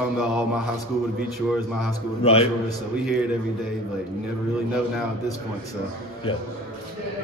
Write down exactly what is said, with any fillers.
Talking about, oh, my high school would beat yours, my high school would beat right. yours. So we hear it every day, but you never really know now at this point. So yeah.